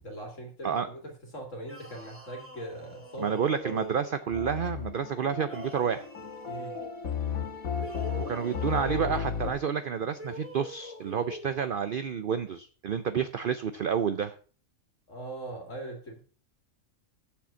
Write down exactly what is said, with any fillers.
ده اللي عشان كتاب آه، الكمبيوتر في تسعة وتمانين ده كان محتاج آه، ما انا بقول لك صبر. المدرسه كلها المدرسه كلها فيها كمبيوتر واحد، امم وكانوا بيدونا عليه بقى. حتى انا عايز اقول لك ان درسنا فيه الدوس اللي هو بيشتغل عليه الويندوز، اللي انت بيفتح الاسود في الاول ده. اه ايوه بت-